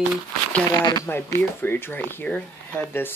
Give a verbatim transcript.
Got out of my beer fridge right here. Had this